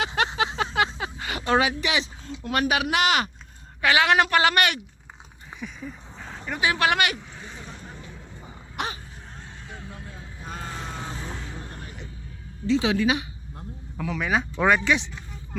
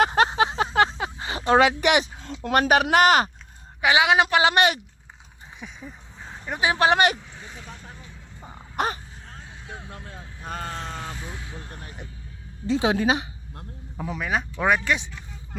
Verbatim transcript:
Alright guys, umandar na. Kailangan ng palamig. Inom tayo ng palamig. Ah? Dito, hindi na? Mamaya na. Alright guys.